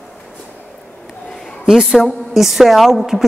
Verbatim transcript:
Isso é, isso é algo que